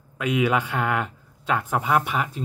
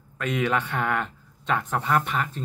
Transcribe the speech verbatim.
ตีราคาจากสภาพพระจ